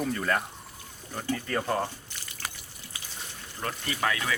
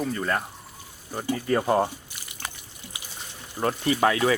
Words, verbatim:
พุ่มอยู่แล้วลดนิดเดียวพอลดที่ใบด้วย